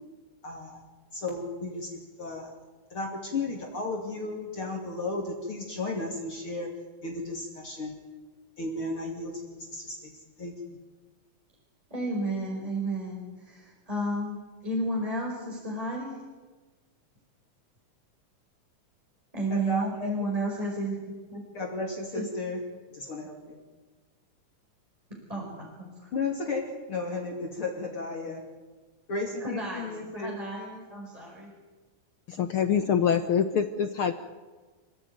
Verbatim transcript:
Uh, so we just give uh, an opportunity to all of you down below to please join us and share in the discussion. Amen. I yield to you, Sister Stacy. Thank you. Amen. Amen. Um, anyone else, Sister Heidi? Amen. Anyone else has anything? God bless you, sister. Just want to help you. Oh, no, it's okay. No, it's Hadaya. Grace and Hadaya. Hadaya. I'm sorry. It's okay. Peace and blessings. This, this hype.